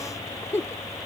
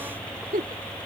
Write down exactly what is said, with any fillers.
(no speech)